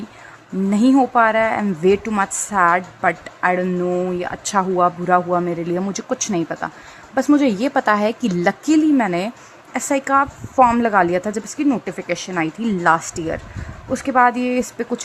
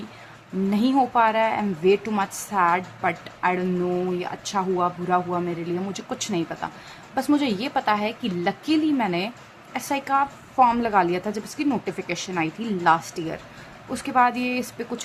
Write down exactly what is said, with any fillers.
नहीं हो पा रहा है। I am way too much sad, but I don't know ये अच्छा हुआ बुरा हुआ मेरे लिए, मुझे कुछ नहीं पता। बस मुझे ये पता है कि लकीली मैंने एस आई का फॉर्म लगा लिया था जब इसकी नोटिफिकेशन आई थी लास्ट ईयर। उसके बाद ये इस पर कुछ